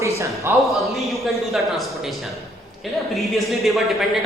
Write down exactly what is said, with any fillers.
How early you can do the transportation? Okay, previously they were dependent